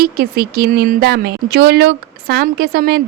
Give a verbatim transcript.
किसी की निंदा में। जो लोग शाम के समय